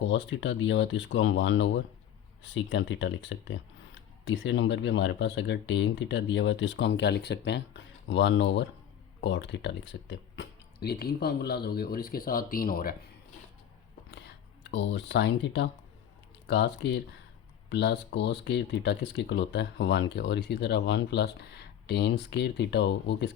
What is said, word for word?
Cos theta दिया हुआ तो इसको हम वन ओवर सीकेंट थीटा लिख सकते हैं। तीसरे नंबर पे हमारे पास अगर टेन थीटा दिया हुआ तो इसको हम क्या लिख सकते हैं, वन ओवर कॉट थीटा लिख सकते हैं। ये तीन फार्मूलाज हो गए और इसके साथ तीन और है, और साइन थीटा कास square plus cos square theta किसके इक्वल होता है, वन के, और इसी तरह one plus ten square theta हो वो किसके